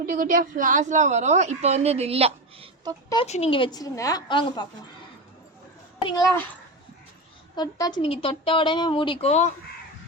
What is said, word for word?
குட்டி குட்டியாக ஃப்ளார்ஸ்லாம் வரும். இப்போ வந்து இது இல்லை, தொட்டாச்சு நீங்கள் வச்சுருந்தேன், வாங்க பார்க்கலாம். சரிங்களா, தொட்டாச்சு நீங்கள் தொட்ட உடனே மூடிக்கும்.